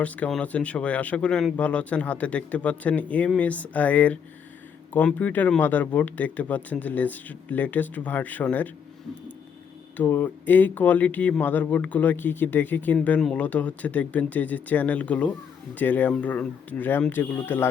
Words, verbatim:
কেমন আছেন সবাই? আশা করি অনেক ভালো আছেন। হাতে দেখতে পাচ্ছেন এমএসআই এর কম্পিউটার মাদারবোর্ড, দেখতে পাচ্ছেন যে লেটেস্ট ভার্সনের। তো এই কোয়ালিটি মাদারবোর্ডগুলো কি কি দেখে কিনবেন? মূলত হচ্ছে দেখবেন যে এই যে চ্যানেলগুলো, যে র্যাম র্যাম যেগুলোতে